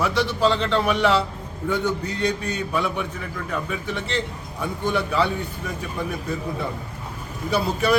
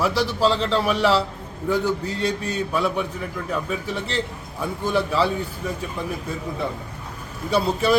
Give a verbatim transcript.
మద్దతు పలకటం వల్ల ఈరోజు బీజేపీ బలపరిచినటువంటి అభ్యర్థులకి అనుకూల గాలి వీస్తుందని చెప్పని నేను పేర్కొంటా ఉన్నాను. ఇంకా ముఖ్యమైన